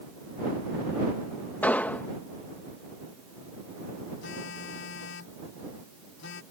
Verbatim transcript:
(no speech)